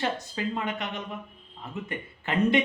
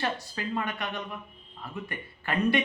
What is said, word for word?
Spend ಮಾಡೋಕ್ಕಾಗಲ್ವಾ? ಆಗುತ್ತೆ ಖಂಡಿತ.